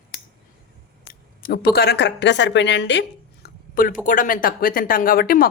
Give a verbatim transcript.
ఉప్పు కారం కరెక్ట్గా సరిపోయినాయండి. పులుపు కూడా మేము తక్కువే తింటాం కాబట్టి